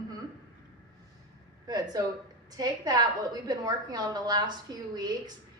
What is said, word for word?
Mm-hmm. Good, so take that, what we've been working on the last few weeks,